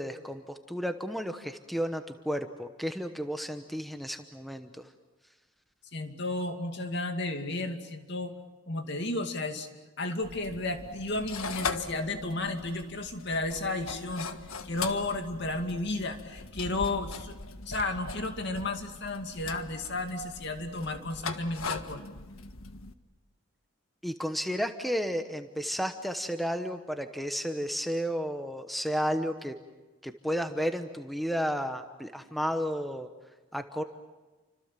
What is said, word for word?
de descompostura, ¿cómo lo gestiona tu cuerpo? ¿Qué es lo que vos sentís en esos momentos? Siento muchas ganas de beber, siento, como te digo, o sea, es algo que reactiva mi necesidad de tomar, entonces yo quiero superar esa adicción, quiero recuperar mi vida, quiero, o sea, no quiero tener más esta ansiedad, esa necesidad de tomar constantemente alcohol. ¿Y considerás que empezaste a hacer algo para que ese deseo sea algo que, que puedas ver en tu vida plasmado a corto?